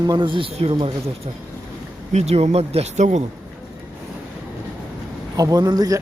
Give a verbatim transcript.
Olmanızı istiyorum arkadaşlar. Videoma destek olun. Abonelik